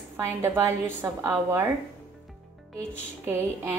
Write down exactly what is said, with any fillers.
Find the values of our H, K, and